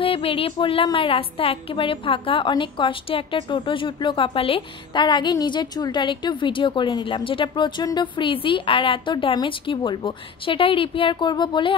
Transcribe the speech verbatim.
হয়ে বেরিয়ে পড়লাম আর রাস্তা একেবারে ফাঁকা। অনেক কষ্টে একটা টোটো জুটলো কপালে। তার আগে নিজের চুলটার একটু ভিডিও করে নিলাম, যেটা প্রচণ্ড ফ্রিজি আর এত ড্যামেজ কি বলবো, সেটাই রিপেয়ার করব বলে